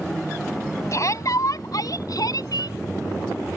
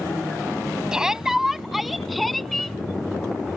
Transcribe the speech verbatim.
ten dollars? Are you kidding me?